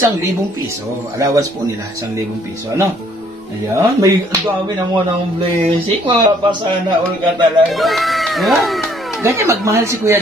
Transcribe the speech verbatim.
isang libong piso. Allowance po nila, isang libong piso. Ano? Ayan, may dami na mo ng blessing. Mapasana all ka talaga. Diba? Ganyan magmahal si Kuya